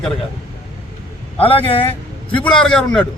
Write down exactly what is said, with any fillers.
గారు అలాగే triple R గారు ఉన్నాడు,